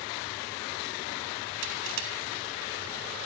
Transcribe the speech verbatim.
(no speech)